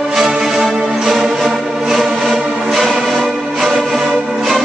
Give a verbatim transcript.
(no speech)